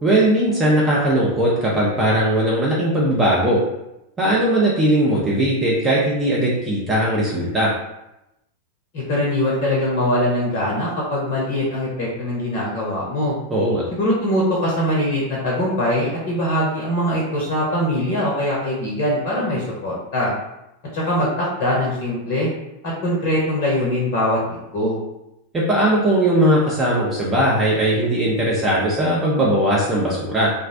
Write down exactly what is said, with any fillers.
Well, minsan nakakalungkot kapag parang walang malaking pagbabago. Paano manatiling motivated kahit hindi agad kita ang resulta? Eh, karaniwan talagang mawalan ng gana kapag maliit ang epekto ng ginagawa mo. Oo nga. Siguro tumutok ka sa maliliit na tagumpay at ibahagi ang mga ito sa pamilya o kaya kaibigan para may suporta. At saka magtakda ng simple at konkretong layunin bawat linggo. E paano kung yung mga kasama mo sa bahay ay hindi interesado sa pagbabawas ng basura?